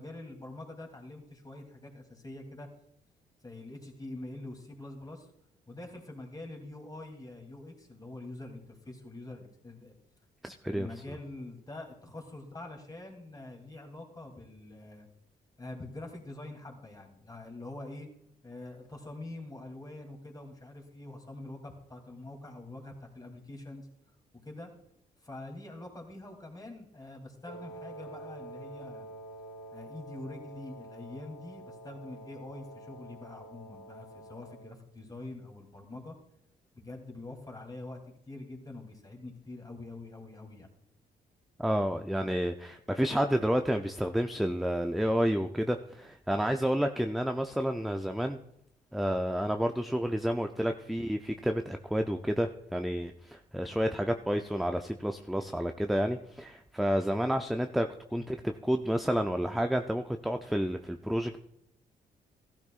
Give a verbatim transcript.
مجال البرمجه ده اتعلمت شويه حاجات اساسيه كده زي ال اتش تي ام ال والسي بلس بلس، وداخل في مجال اليو اي يو اكس اللي هو اليوزر انترفيس واليوزر اكسبيرينس. المجال ده التخصص ده علشان ليه علاقه بال بالجرافيك ديزاين حبه، يعني اللي هو ايه تصاميم والوان وكده ومش عارف ايه، واصمم الواجهه بتاعت الموقع او الواجهه بتاعت الابلكيشنز وكده، فليه علاقه بيها. وكمان بستخدم حاجه بقى اللي هي ايدي ورجلي الايام دي، بستخدم الاي اي في شغلي بقى عموما بقى، في سواء في الجرافيك ديزاين او البرمجه. بجد بيوفر عليا وقت كتير جدا وبيساعدني كتير قوي قوي قوي قوي يعني. اه يعني مفيش حد دلوقتي ما بيستخدمش الاي اي وكده. انا عايز اقول لك ان انا مثلا زمان آه، انا برضو شغلي زي ما قلت لك في في كتابة اكواد وكده، يعني آه، شوية حاجات بايثون على سي بلس بلس على كده يعني. فزمان عشان انت تكون تكتب كود مثلا ولا حاجة، انت ممكن تقعد في ال في البروجكت